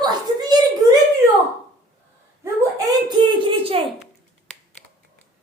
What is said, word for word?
Başladığı yeri göremiyor. Ve bu en tehlikeli şey.